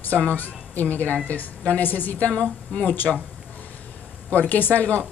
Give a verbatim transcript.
somos inmigrantes. Lo necesitamos mucho, porque es algo